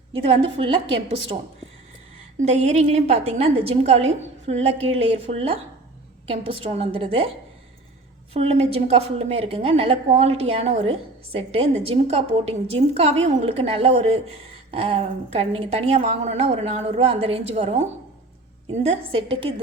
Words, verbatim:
இது வந்து ஃபுல்லாக கெம்பு ஸ்டோன். இந்த இயரிங்லேயும் பார்த்திங்கன்னா இந்த ஜிம்காவிலையும் ஃபுல்லாக கீழ் லேயர் ஃபுல்லாக கெம்பு ஸ்டோன் வந்துடுது. ஃபுல்லுமே ஜிம்கா ஃபுல்லுமே இருக்குங்க. நல்ல குவாலிட்டியான ஒரு செட்டு. இந்த ஜிம்கா போட்டிங் ஜிம்காவையும் உங்களுக்கு நல்ல ஒரு க நீங்கள் தனியாக வாங்கணுன்னா ஒரு நானூறுரூவா அந்த ரேஞ்சு வரும். இந்த செட்டுக்கு